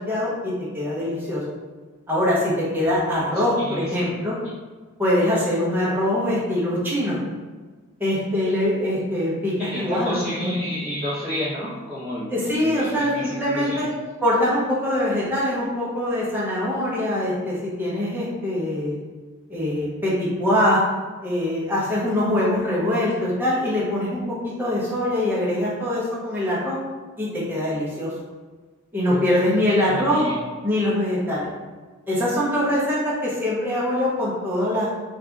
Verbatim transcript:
y te queda delicioso. Ahora, si te queda arroz, por Sí, sí. ejemplo, puedes hacer un arroz estilo chino. Este, le este, picas En esta igual cocción un y y lo fríes, ¿no? Como el Sí, o sea, el clásico simplemente relleno. cortas un poco de vegetales, un poco de zanahoria, este, si tienes, este, eh, petit pois, eh, haces unos huevos revueltos y tal, y le pones un poquito de soya y agregas todo eso con el arroz y te queda delicioso. Y no pierdes ni el arroz Oye, ni los vegetales. Esas son dos recetas que siempre hago yo con todas las